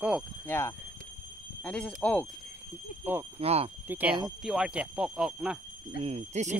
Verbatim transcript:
Oak. Yeah. And this is oak. Oak. Ah.พี่แกพี่ออดแกะปอกออกนะ This is